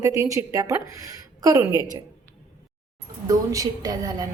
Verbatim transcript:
तीन शिट्ट्या पण करून घ्यायच्या. दोन शिट्ट्या झाल्या